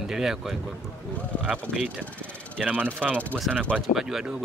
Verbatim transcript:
endelea kwa, kwa, kwa hapo Geita yana manufaa makubwa sana kwa wachimbaji wadogo.